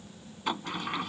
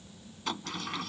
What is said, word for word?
(no speech)